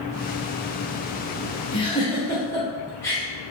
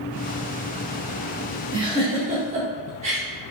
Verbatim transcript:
(no speech)